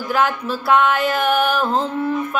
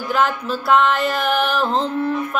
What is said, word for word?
रुद्रात्मकाय हुम